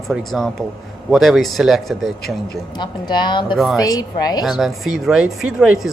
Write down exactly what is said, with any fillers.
For example, whatever is selected, they're changing. Up and down, the right. feed rate. And then feed rate. Feed rate is